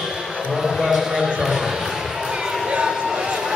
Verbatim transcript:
Northwest Red Trucker.